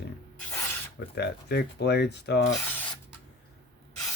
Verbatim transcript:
with that thick blade stock.